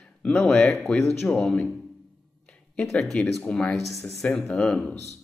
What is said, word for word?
não é coisa de homem. Entre aqueles com mais de sessenta anos,